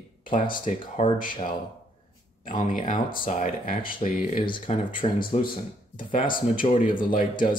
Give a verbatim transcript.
plastic hard shell on the outside actually is kind of translucent. The vast majority of the light does